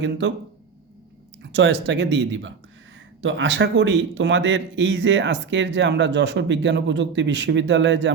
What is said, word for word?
কিন্তু চয়েসটাকে দিয়ে দিবা। তো আশা করি তোমাদের এই যে আজকের যে আমরা যশোর বিজ্ঞান ও প্রযুক্তি বিশ্ববিদ্যালয়ে যে